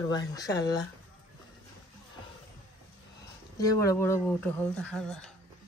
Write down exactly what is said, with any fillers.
ইনশাল্লাহ যে বড় বড় বউটা হল দেখা যায়।